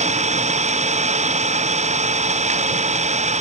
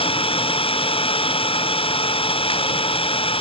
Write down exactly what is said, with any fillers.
(no speech)